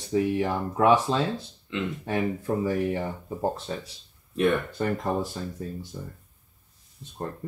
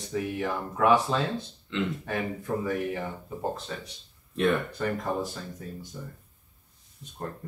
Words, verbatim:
the um, grasslands mm. and from the uh, the box sets. Yeah. Same colours, same thing, so it's quite good.